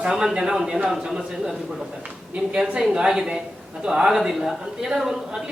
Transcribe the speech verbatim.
ಸಾಮಾನ್ಯ ಜನ ಒಂದು ಏನೋ ಒಂದು ಸಮಸ್ಯೆಯನ್ನು ಅರ್ಜಿ ಕೊಡ್ತಾರೆ, ನಿಮ್ಮ ಕೆಲಸ ಹಿಂಗಾಗಿದೆ ಅಥವಾ ಆಗೋದಿಲ್ಲ ಅಂತ ಏನಾದ್ರು ಒಂದು